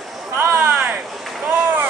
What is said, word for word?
Five, four,